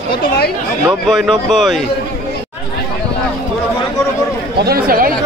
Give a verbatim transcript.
কত ভাই? নব্বই নব্বই। কত নিছে ভাই?